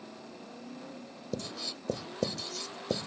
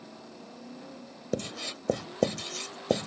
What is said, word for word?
(no speech)